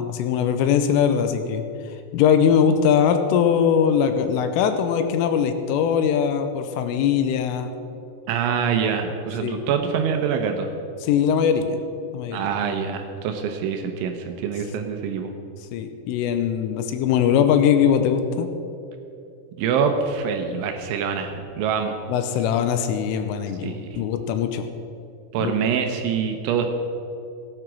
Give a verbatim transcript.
así como una preferencia, la verdad. Así que yo aquí me gusta harto la, ca- la Cato, más que nada por la historia, por familia. Ah, ya. O sea, tú, Sí, toda tu familia es de la Cato. sí, la mayoría, la mayoría. Ah, ya. Entonces sí, se entiende, se entiende que seas de ese equipo. Sí, y en, así como en Europa, ¿qué equipo te gusta? Yo, pf, el Barcelona, lo amo. Barcelona, sí, es buen equipo, me Sí. gusta mucho. Por Messi, todo